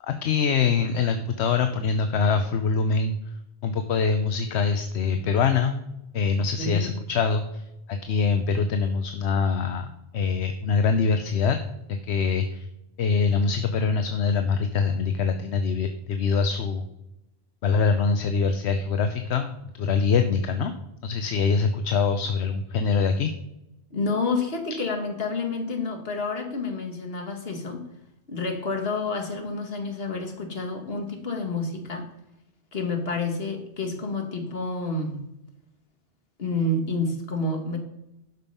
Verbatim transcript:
Aquí en, en la computadora poniendo acá a full volumen un poco de música este, peruana. Eh, no sé si has Ujú. escuchado. Aquí en Perú tenemos una, eh, una gran diversidad, ya que eh, la música peruana es una de las más ricas de América Latina debi- debido a su, valga la redundancia, diversidad geográfica, cultural y étnica, ¿no? No sé si hayas escuchado sobre algún género de aquí. No, fíjate que lamentablemente no, pero ahora que me mencionabas eso, recuerdo hace algunos años haber escuchado un tipo de música que me parece que es como tipo, mm, ins- como